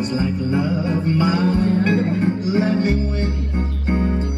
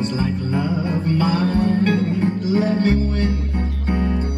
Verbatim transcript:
It's like love mine, let me win.